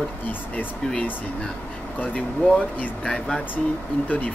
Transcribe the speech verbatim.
is experiencing now, because the world is diverting into the